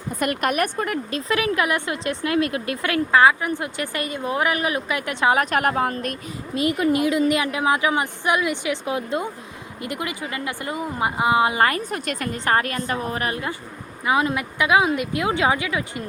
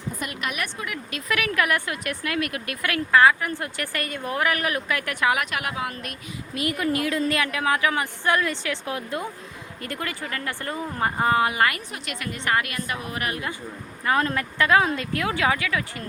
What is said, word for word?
అసలు కలర్స్ కూడా different colours వచ్చేసినాయి, మీకు డిఫరెంట్ ప్యాటర్న్స్ వచ్చేసాయి. ఇది ఓవరాల్గా లుక్ అయితే చాలా చాలా బాగుంది. మీకు నీడ్ ఉంది అంటే మాత్రం అస్సలు మిస్ చేసుకోవద్దు. ఇది కూడా చూడండి, అసలు లైన్స్ వచ్చేసింది శారీ అంతా ఓవరాల్గా. అవును, మెత్తగా ఉంది, ప్యూర్ జార్జెట్ వచ్చింది.